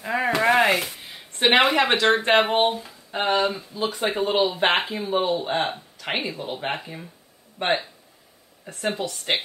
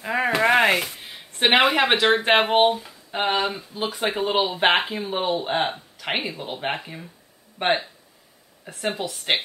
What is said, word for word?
All right. So now we have a Dirt Devil. Um, looks like a little vacuum, little uh, tiny little vacuum, but a simple stick.